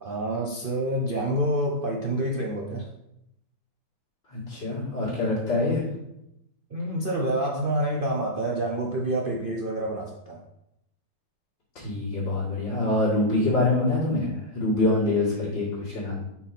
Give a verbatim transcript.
आ, sir Django Python का ही framework है। अच्छा। और क्या करता है ये? हम्म, सर वेब एप्स बनाने का काम आता है। जैंगो पे भी आप एपीआईज वगैरह बना सकते हैं। ठीक है, बहुत बढ़िया। और रूबी के बारे में पता है तुम्हें? रूबी ऑन रेल्स करके एक क्वेश्चन आता